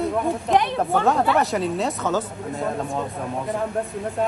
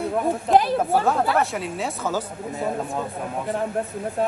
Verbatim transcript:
جاي بره طبعا عشان الناس خلاص. لا مؤاخذه مؤاخذه